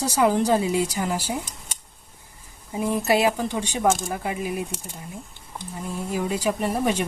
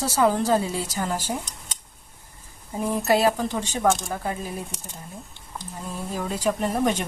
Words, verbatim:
साळून झालेले आहे छान असे आणि काही आपण थोडेसे बाजूला काढलेले तिथे दाणे आणि एवढेच आपल्याला भजी